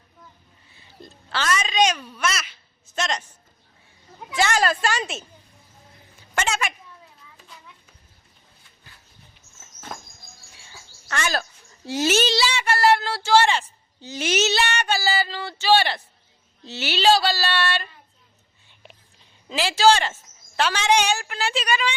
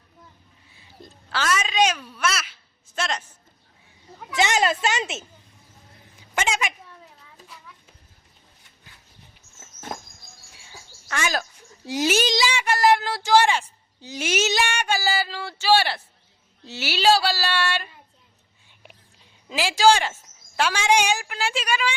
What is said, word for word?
અરે વાહ, સરસ. ચાલો શાંતિ, ફટાફટ. હાલો, લીલા કલરનું ચોરસ, લીલા કલરનું ચોરસ, લીલો કલર ને ચોરસ. તમારે હેલ્પ નથી કરવાની.